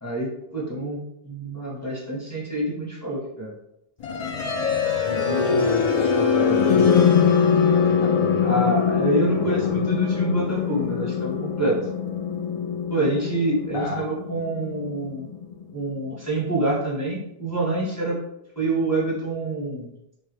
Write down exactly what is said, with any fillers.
Aí, pô, tem um- uma, bastante gente aí de com desfalque, cara. Ah, aí eu não conheço muito do time do Botafogo, mas acho que tava completo. Pô, a gente, a gente Tá. tava com, com sem o Pulgar também. O volante era, foi o Everton.